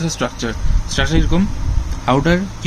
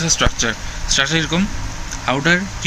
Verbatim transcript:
structure structure এরকম outer